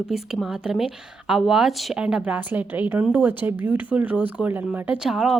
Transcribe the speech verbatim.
రూపీస్కి మాత్రమే ఆ వాచ్ అండ్ ఆ బ్రాస్లెట్ ఈ రెండు వచ్చాయి. బ్యూటిఫుల్ రోజ్ గోల్డ్ అనమాట. చాలా